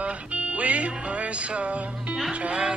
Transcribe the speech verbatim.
We were so